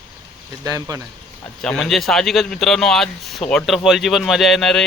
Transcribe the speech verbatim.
Dam पण आहे. अच्छा, म्हणजे साहजिकच मित्रांनो आज वॉटरफॉलची पण मजा येणार आहे.